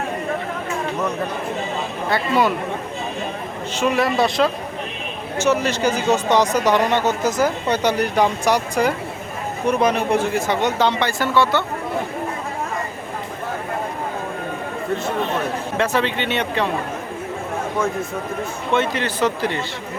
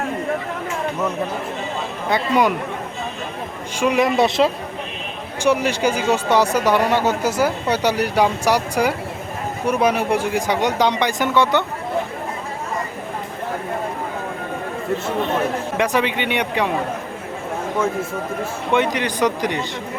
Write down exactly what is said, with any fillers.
এক মন শুনলেন দর্শক, চল্লিশ কেজি গোস্ত আছে ধারণা করতেছে, পঁয়তাল্লিশ দাম চাচ্ছে। কুরবানি উপযোগী ছাগল। দাম পাইছেন কত? বেচা বিক্রি নিয়ত কেমন? পঁয়ত্রিশ ছত্রিশ পঁয়ত্রিশ ছত্রিশ